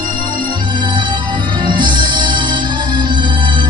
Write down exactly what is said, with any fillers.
(no speech)